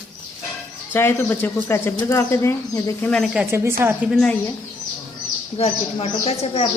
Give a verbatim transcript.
चाहे तो बच्चों को केचप लगा के दें। ये देखिए मैंने केचप भी साथ ही बनाई है, घर की टमाटो केचप है।